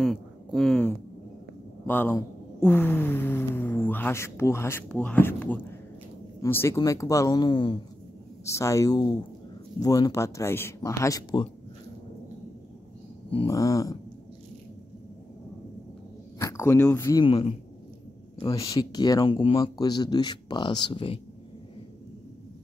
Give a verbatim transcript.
com, com balão. Uh, raspou, raspou, raspou. Não sei como é que o balão não saiu voando pra trás, mas raspou. Mano, quando eu vi, mano, eu achei que era alguma coisa do espaço, velho.